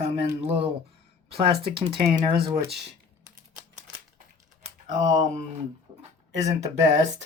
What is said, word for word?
come in little plastic containers, which um, isn't the best.